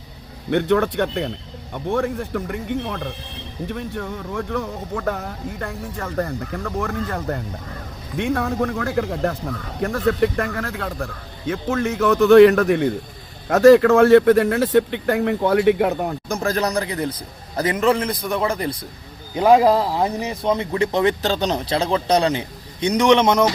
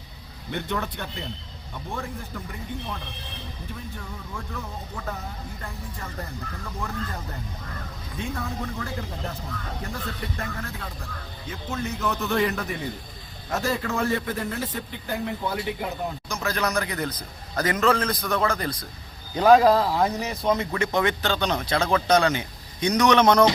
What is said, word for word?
మీరు చూడొచ్చు కరెక్ట్గానే ఆ బోరింగ్ సిస్టమ్ డ్రింకింగ్ వాటర్ ఇంచుమించు రోజులో ఒక పూట ఈ ట్యాంక్ నుంచి వెళ్తాయంట, కింద బోర్ నుంచి వెళ్తాయంట. దీన్ని ఆనుకొని కూడా ఇక్కడ కట్టేస్తున్నాం. కింద సెప్టిక్ ట్యాంక్ అనేది కడతారు. ఎప్పుడు లీక్ అవుతుందో ఏంటో తెలియదు. అదే ఇక్కడ వాళ్ళు చెప్పేది ఏంటంటే సెప్టిక్ ట్యాంక్ మేము క్వాలిటీకి కడతాం. మొత్తం ప్రజలందరికీ తెలుసు, అది ఎన్ని రోజులు నిలుస్తుందో కూడా తెలుసు. ఇలాగా ఆంజనేయ స్వామి గుడి పవిత్రతను చెడగొట్టాలని హిందువుల మనో